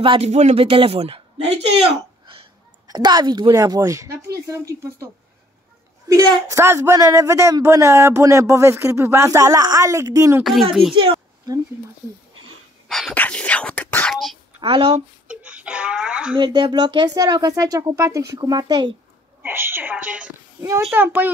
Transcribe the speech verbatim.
Vadi pune pe telefon. Dar ce eu? David pune apoi. Dar pune să luăm tic pe stop. Bine. Stați până ne vedem până pune povesti creepy pe asta la Alec Dinu Creepy. Dar nu filmați. Mamă, care se audă taci. Alo? Mi-l deblochez, să rog, că stai aici cu Patrick și cu Matei. Și ce faceți? Ne uităm pe